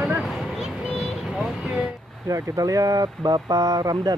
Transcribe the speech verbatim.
Oke. Ya, kita lihat Bapak Ramdan.